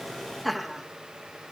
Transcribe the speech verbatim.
(no speech)